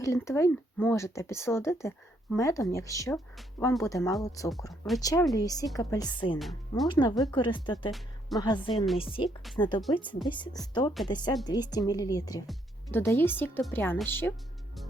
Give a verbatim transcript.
Глінтвейн можете підсолодити медом, якщо вам буде мало цукру. Вичавлюю сік апельсина. Можна використати магазинний сік, знадобиться десь сто п'ятдесят - двісті мілілітрів. Додаю сік до прянощів